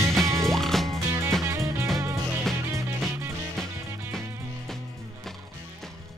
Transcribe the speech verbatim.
(no speech)